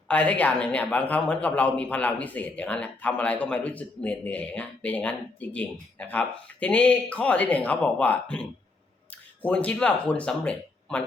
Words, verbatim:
อะไรสักอย่างหนึ่งเนี่ยบางครั้งเหมือนกับเรามีพลังพิเศษอย่างนั้นแหละทำอะไรก็ไม่รู้สึกเหนื่อยเหนื่อยอย่างนั้นเป็นอย่างนั้นจริงๆนะครับทีนี้ข้อที่หนึ่งเขาบอกว่า คุณคิดว่าคุณสำเร็จมัน